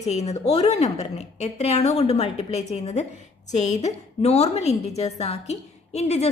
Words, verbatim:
ചെയ്യുന്നത് ഓരോ നമ്പറിനെ എത്രയാണോ കൊണ്ട് മൾട്ടിപ്ലൈ ചെയ്യുന്നത് ചെയ്ത് നോർമൽ ഇൻറ്റിജേഴ്സ് ആക്കി ഇൻറ്റിജേഴ്സ്